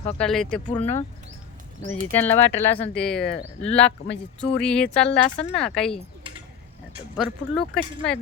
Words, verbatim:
ठोकायला ते पूर्ण म्हणजे त्यांना वाटायला असं ते लाख म्हणजे चोरी हे चाललं असेल ना काही. भरपूर लोक कशीच माहीत